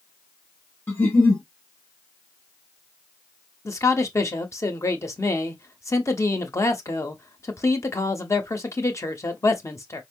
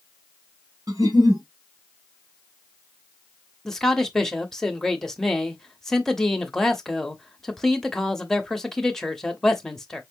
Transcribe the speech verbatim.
The Scottish bishops, in great dismay, sent the Dean of Glasgow to plead the cause of their persecuted church at Westminster.